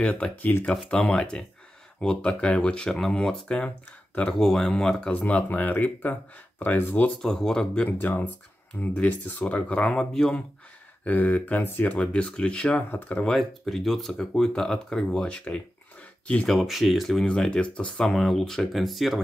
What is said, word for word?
Это килька в томате. Вот такая вот черноморская. Торговая марка «Знатная рыбка». Производство город Бердянск. двести сорок грамм объем. Консерва без ключа. Открывать придется какой-то открывачкой. Килька вообще, если вы не знаете, это самая лучшая консерва.